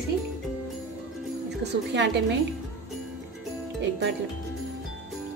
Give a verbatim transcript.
इसको सूखे आटे में एक बार